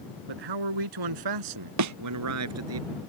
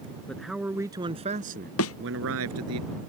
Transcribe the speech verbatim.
But how are we to unfasten it when arrived at the...